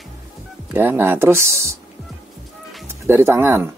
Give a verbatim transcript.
Ya, nah terus dari tangan.